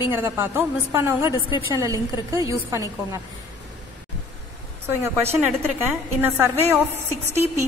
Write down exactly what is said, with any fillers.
அப்படிங்கறத பார்த்தோம். மிஸ் பண்ணவங்க டிஸ்கிரிப்ஷன்ல லிங்க் இருக்கு, யூஸ் பண்ணிக்கோங்க. So, இங்க question எடுத்திருக்கேன். In a survey of sixty people